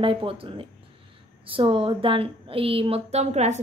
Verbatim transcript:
అయిపోతుంది. సో దాని ఈ మొత్తం క్లాసిఫికేషన్